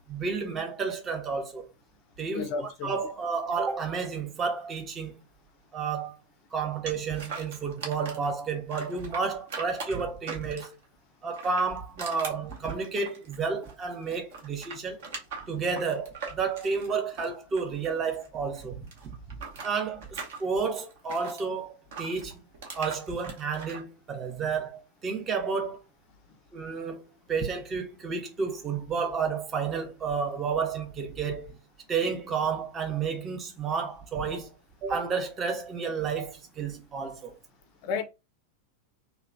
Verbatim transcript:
build mental strength also. Team Yes, sports of, absolutely. uh, are amazing for teaching uh, competition in football, basketball. You must trust your teammates, uh, com- um, communicate well, and make decision together. The teamwork helps to real life also. And sports also teach us to handle pressure. Think about mm, patiently quick to football or final uh, overs in cricket, staying calm and making smart choice under stress in your life skills also. Right.